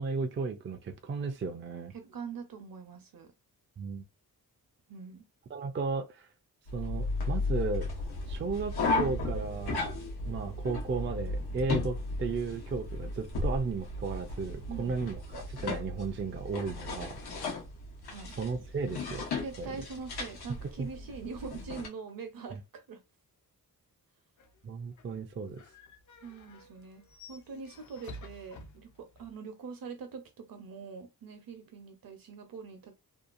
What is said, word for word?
英語教育の欠陥ですよね。欠陥だと思います。うん、うん、なかなかそのまず小学校からまあ高校まで英語っていう教育がずっとあるにもかかわらず、うん、こんなにも少ない日本人が多いのは、そのせいですよ。絶対そのせい。なんか厳しい日本人の目があるから。本当にそうです。そうなんですよね。本当に外出て旅行、あの旅行された時とかもね、フィリピンに行ったりシンガポールに行った